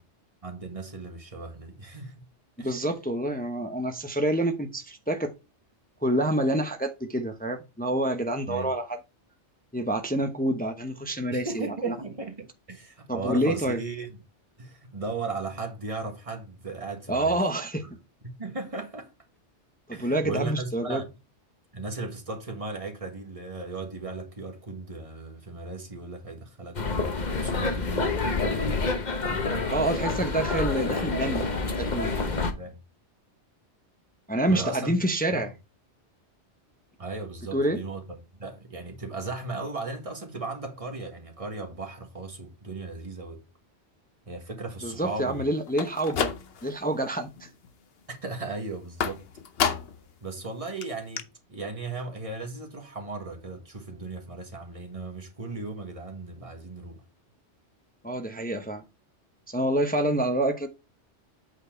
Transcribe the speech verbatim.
عند الناس اللي مش شبهنا دي. بالظبط والله. يعني انا السفريه اللي انا كنت سافرتها كانت كلها مليانه حاجات كده، فاهم؟ اللي هو يا جدعان دوروا على حد يبعت لنا كود عشان نخش مراسي، يبعت لنا حاجه. طب حوار وليه طيب؟ فصيل. دور على حد يعرف حد قاعد في اه. مراسي. طب وليه يا جدعان؟ ولا مش الناس الدرجات. بقى، الناس اللي بتصطاد في المايه العكرة دي، اللي هي يقعد يبيع لك كيو ار كود آه، في مراسي، يقول لك هيدخلك آه، خمسمية جنيه ولا ألف جنيه. اه اه، تحسك داخل داخل الجنه، داخل. يعني انا مش وهي قاعدين اصلا في الشارع. ايوه بتقول بالظبط، دي ايه؟ نقطة. لا يعني بتبقى زحمة قوي، وبعدين انت اصلا بتبقى عندك قرية، يعني قرية ببحر خاص والدنيا لذيذة و... هي الفكرة في بالظبط يا الصحاب عم، ليه وال... ليه الحوجه؟ ليه الحوجه لحد؟ ايوه بالظبط. بس والله يعني، يعني هي هي لذيذة تروحها مرة كده تشوف الدنيا في مراسي عاملة ايه، انما مش كل يوم يا جدعان نبقى عايزين نروح. اه دي حقيقه فعلا. بس انا والله فعلا على رايك،